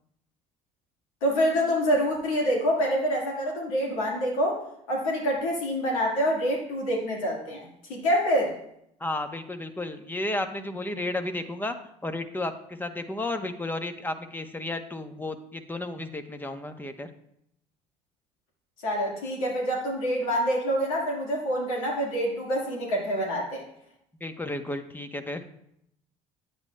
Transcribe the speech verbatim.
तो फिर तो तुम जरूर ये देखो, पहले फिर ऐसा करो तुम रेड वन देखो और फिर इकट्ठे सीन बनाते हो और रेड टू देखने चलते हैं, ठीक है फिर। हाँ बिल्कुल बिल्कुल, ये आपने जो बोली रेड अभी देखूंगा और रेड टू आपके साथ देखूंगा, और बिल्कुल, और ये आपने केसरिया टू, वो ये दोनों मूवीज देखने जाऊंगा थिएटर। चलो ठीक है, फिर जब तुम रेड वन देख लोगे ना फिर मुझे फोन करना, फिर रेड टू का सीन इकट्ठे बनाते हैं। बिल्कुल बिल्कुल, ठीक है फिर।